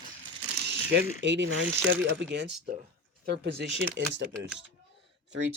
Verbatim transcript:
Chevy eighty-nine Chevy up against the third position Insta Boost. three